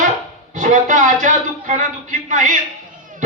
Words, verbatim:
स्वतःच्या दुःखानं दुःखीत नाहीत,